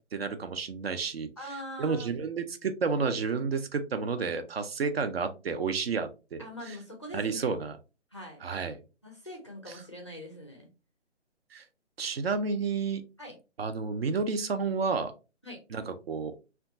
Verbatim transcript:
ってなるかもしんないし、でも自ああ。分で作ったものは自分で作ったもので達成感があって美味しいやってあ、ま、でもそこでなりすね。そうなはい。はい。達成感かもしれないですね。ちなみに、はい。あの、みのりさんは、はい。なんかこう